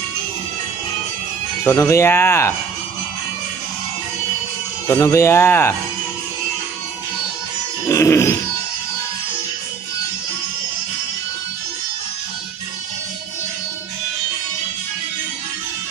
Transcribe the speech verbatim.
सोनू भैया, सोनू भैया,